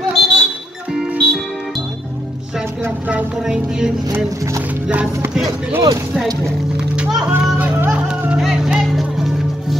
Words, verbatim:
Shot nineteen and last fifty-eight seconds.